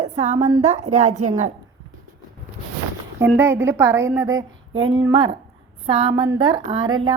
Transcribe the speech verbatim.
സാമന്ത രാജ്യങ്ങൾ. എന്താ ഇതിൽ പറയുന്നത്? എൺമർ, സാമന്തർ ആരെല്ലാം